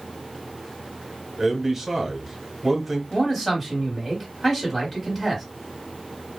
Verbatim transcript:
And besides, one thing... One assumption you make, I should like to contest.